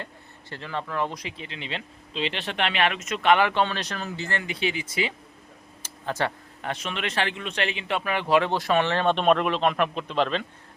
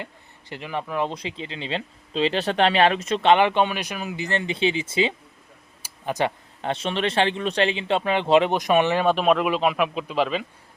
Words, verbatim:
সেজন্য আপনারা অবশ্যই কেটে নেবেন। তো এটার সাথে আমি আরও কিছু কালার কম্বিনেশন এবং ডিজাইন দেখিয়ে দিচ্ছি। আচ্ছা, সুন্দর এই শাড়িগুলো চাইলে কিন্তু আপনারা ঘরে বসে অনলাইনের মাধ্যমে অর্ডারগুলো কনফার্ম করতে পারবেন।